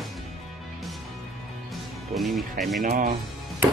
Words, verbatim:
ตัวนี้มีไข่ไหมเนาะ